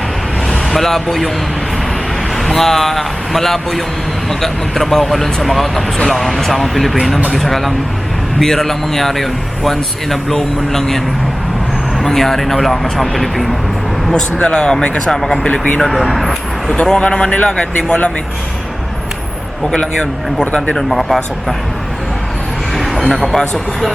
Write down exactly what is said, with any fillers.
malabo yung mga malabo yung mag, magtrabaho ka doon sa Macau tapos wala kang kasamang Pilipino, mag-isa ka lang, bira lang mangyari yun. Once in a blue moon lang yan mangyari na wala kang kasamang Pilipino. Mostly talaga may kasama kang Pilipino doon, tuturuan ka naman nila kahit di mo alam eh. Okay lang yun, importante doon makapasok ka. Pag nakapasok